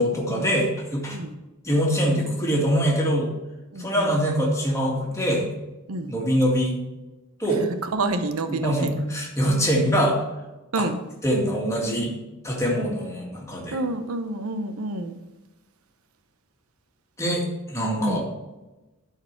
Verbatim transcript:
とかで幼稚園ってくくりだと思うんやけど、それはなぜか違うくて、うん、のびのびとかわいいのびのび幼稚園があってんの、うん、同じ建物の中で、うんうんうんうん、でなんか、うん